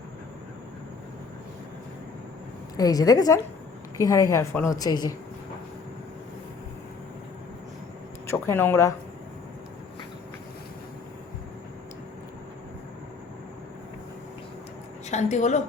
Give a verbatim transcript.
এই যে দেখেছেন কী হারে হেয়ার ফল হচ্ছে, এই যে চোখে নোংরা। শান্তি হলো।